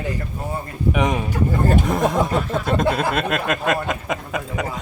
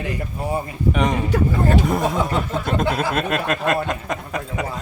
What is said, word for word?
ได้กับคอไงเออกับคอเนี่ยมันก็จะหวาน